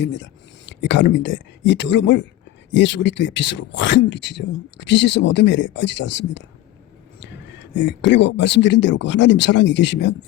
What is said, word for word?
입니다. 이 간음인데 이 더러움을 예수 그리스도의 빛으로 확 물리치죠. 그 빛이 있으면 어둠에 빠지지 않습니다. 예, 그리고 말씀드린 대로 그 하나님 사랑이 계시면